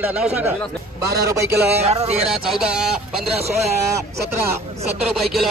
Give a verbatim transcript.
नाव सांगा. बारा रुपये किलो, तेरा, चौदा, पंधरा, सोळा, सतरा, सतरा रुपये किलो.